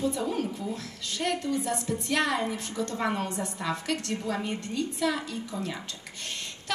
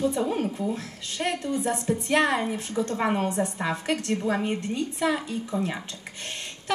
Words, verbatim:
pocałunku szedł za specjalnie przygotowaną zastawkę, gdzie była miednica i koniaczek.